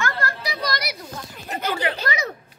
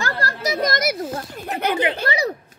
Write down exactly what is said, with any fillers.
और मत मोड़ दूंगा।